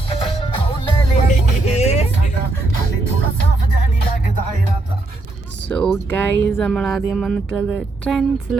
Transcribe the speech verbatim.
so guys, നമ്മൾ ആദ്യം വന്നിട്ടുള്ളത് ട്രെൻഡ്സിൽ